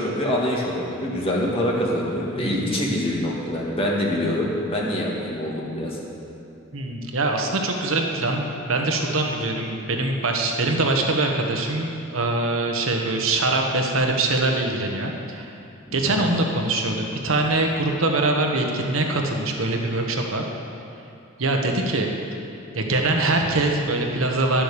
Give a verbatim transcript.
Ve anlayış oluyor. Güzel bir para kazanıyor. Ve ilgi çekici bir nokta. Yani ben de biliyorum. Ben niye yapmayayım oldum biraz. Ya aslında çok güzel bir plan. Ben de şuradan biliyorum. Benim baş, benim de başka bir arkadaşım eee, şey böyle şarap vesaire bir şeylerle ilgileniyor. Geçen onunla konuşuyorduk. Bir tane grupla beraber bir etkinliğe katılmış böyle bir workshop'a. Ya dedi ki ya gelen herkes böyle plazalar